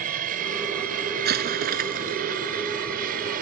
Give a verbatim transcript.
(no speech)